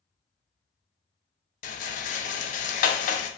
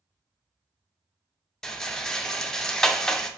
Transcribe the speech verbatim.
(no speech)